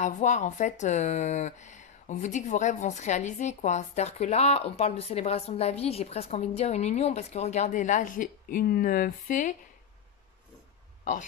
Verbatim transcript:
avoir en fait, euh, on vous dit que vos rêves vont se réaliser, quoi. C'est-à-dire que là, on parle de célébration de la vie, j'ai presque envie de dire une union, parce que regardez, là, j'ai une fée. Alors,